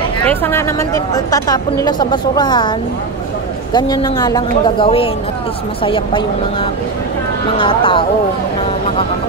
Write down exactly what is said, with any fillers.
Kaysa nga naman din tatapon nila sa basurahan, ganyan na nga lang ang gagawin. At least masaya pa yung mga mga tao na makakakain.